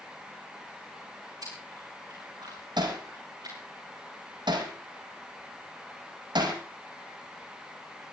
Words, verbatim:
(no speech)